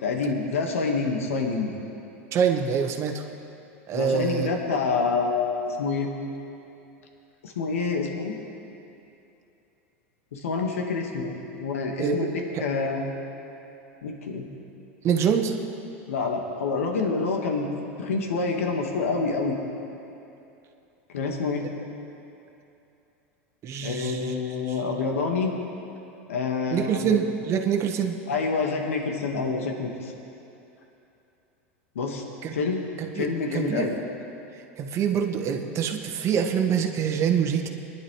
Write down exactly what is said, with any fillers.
ده قديم، ده شاينينج شاينينج شاينينج ايوه سمعته. شاينينج ده بتاع اسمه ايه؟ اسمه ايه؟ اسمه ايه؟ بس هو انا مش فاكر اسمه، هو اسمه نيك نيك ايه؟ نيك جونز؟ لا لا، هو الراجل اللي هو كان تخين شويه كده مشهور قوي قوي، كان اسمه ايه؟ آه، ابيضاني. نيكلسون، جاك نيكلسون. ايوه جاك نيكلسون، ايوه جاك نيكلسون. بص كان فيلم كان في فيلم كان جامد في قوي. كان في برضه انت شفت في افلام بقى جاكي شان وجيكي